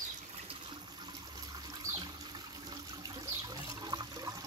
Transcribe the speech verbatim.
(no speech)